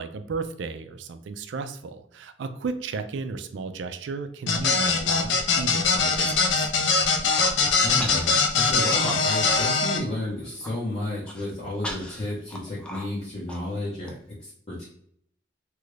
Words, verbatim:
like a birthday or something stressful. A quick check in or small gesture can mean a lot even from a distance. Yeah, well, I've definitely learned so much with all of your tips, your techniques, your knowledge, your expertise